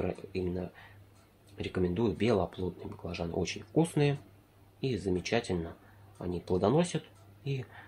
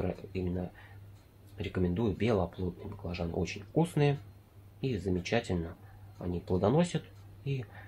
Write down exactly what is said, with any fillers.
именно рекомендую белоплодные баклажаны. Очень вкусные и замечательно они плодоносят и